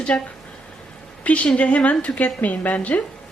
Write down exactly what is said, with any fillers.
Sıcak pişince hemen tüketmeyin bence.